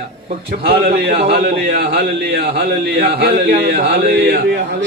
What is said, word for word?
Hallelujah, hallelujah, hallelujah, hallelujah, hallelujah, hallelujah.